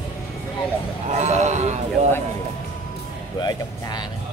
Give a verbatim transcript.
Nghĩa là mình thay đổi vừa quá nhiều, vừa ở trong xa nữa.